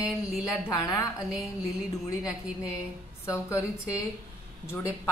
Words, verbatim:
લીલા ધાણા અને લીલી ડુંગળી નાખીને સર્વ કર્યું છે. જોડે